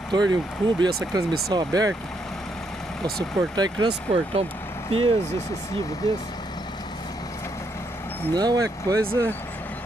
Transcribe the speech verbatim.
motor de um cubo e essa transmissão aberta para suportar e transportar um peso excessivo desse não é coisa